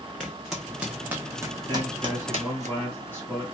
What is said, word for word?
Thanks guys, everyone. Bye. It's